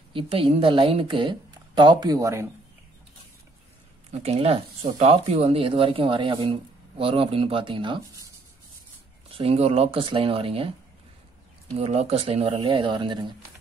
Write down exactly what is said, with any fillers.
இப்போ இந்த லைனுக்கு டாப் வியூ வரையணும். ஓகேங்களா? ஸோ டாப் வியூ வந்து எது வரைக்கும் வரையும் அப்படின்னு வரும் அப்படின்னு பார்த்தீங்கன்னா, ஸோ இங்கே ஒரு லோக்கஸ் லைன் வரீங்க, இங்கே ஒரு லோக்கஸ் லைன் வர இல்லையா, இதை வரைஞ்சிடுங்க.